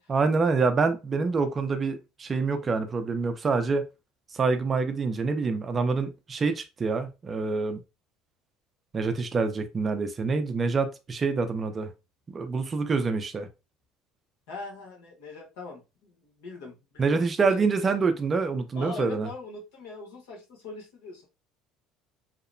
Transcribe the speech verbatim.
Aynen aynen. Ya ben benim de o konuda bir şeyim yok yani problemim yok. Sadece saygı maygı deyince ne bileyim adamların şey çıktı ya. E, Nejat İşler diyecektim neredeyse. Neydi? Nejat bir şeydi adamın adı. Bulutsuzluk özlemi işte. Ha ha ne, Necati tamam. Bildim. Nejat Bildim. İşler deyince sen de unuttun değil mi? Unuttun değil mi Aa evet söylediğini? tamam unuttum ya. Uzun saçlı solisti diyorsun.